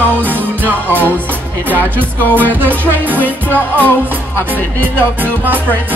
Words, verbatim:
Who knows? And I just go where the train windows. I'm sending love to my friends